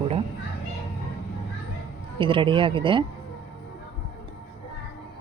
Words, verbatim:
ಕೂಡ ಇದು ರೆಡಿಯಾಗಿದೆ.